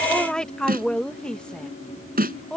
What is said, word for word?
"All right, I will," he said.